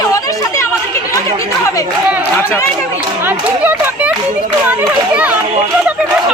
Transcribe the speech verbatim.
ওদের সাথে আমাদেরকে নিয়োজিত দিতে হবে। আচ্ছা আর দ্বিতীয় ধাপে